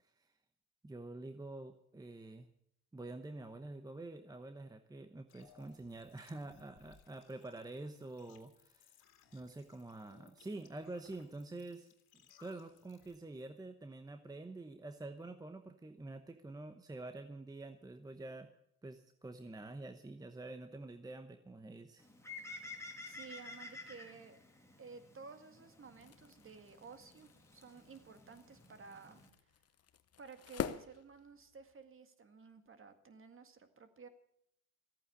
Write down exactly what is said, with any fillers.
Yo le digo, eh, voy donde mi abuela, le digo, ve, abuela, ¿será que me puedes como enseñar a, a- a- a preparar esto? No sé, como a... Sí, algo así. Entonces, pues uno como que se divierte, también aprende y hasta es bueno para uno porque imagínate que uno se va algún día, entonces vos ya, pues cocinás y así, ya sabes, no te morís de hambre, como se dice. Sí, además de que eh, todos esos momentos de ocio son importantes para, para que el ser humano esté feliz también, para tener nuestra propia